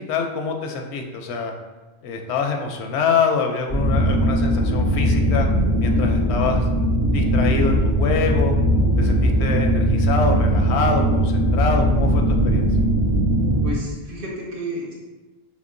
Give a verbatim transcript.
¿Qué tal? ¿Cómo te sentiste? O sea, ¿estabas emocionado? ¿Había alguna, alguna sensación física mientras estabas distraído en tu juego? ¿Te sentiste energizado, relajado, concentrado? ¿Cómo fue tu experiencia? Pues fíjate que